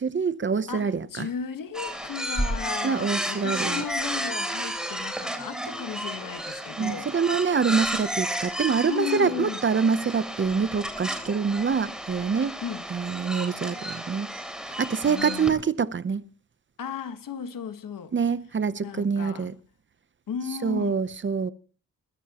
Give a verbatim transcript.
ジュリークはオーストラリアか。ジュリークはオーストラリア。あったかもしれないですけど、それもね、アロマセラピー使っても、アロマセラピー、もっとアロマセラピーに特化してるのは、えーね、えー、ニュージャージーだよね。あと、生活の木とかね。ああ、そうそうそう。ね、原宿にある。そうそう。